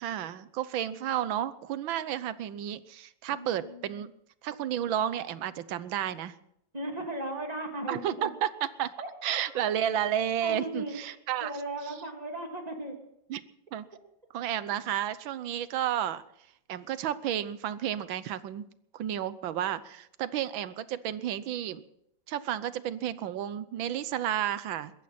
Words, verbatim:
ค่ะก็เพลงเฝ้าเนาะคุ้นมากเลยค่ะเพลงนี้ถ้าเปิดเป็นถ้าคุณนิวร้องเนี่ยแอมอาจจะจำได้นะ ร้องไม่ได้ ละเล่นละเล่น เอาจริง ค่ะ ๆเปิดแล้วแล้วฟังไม่ได้ ของแอมนะคะช่วงนี้ก็แอมก็ชอบเพลงฟังเพลงเหมือนกันค่ะคุณคุณนิวแบบว่าแต่เพลงแอมก็จะเป็นเพลงที่ชอบฟังก็จะเป็นเพลงของวงเนลลี่สลาค่ะ